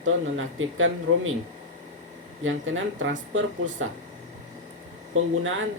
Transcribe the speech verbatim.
atau nonaktifkan roaming. Yang keenam, transfer pulsa. Penggunaan